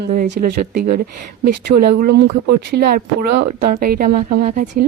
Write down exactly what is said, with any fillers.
হয়েছিল সত্যি করে, বেশ ছোলাগুলো মুখে পড়ছিল আর পুরো তরকারিটা মাখা মাখা ছিল।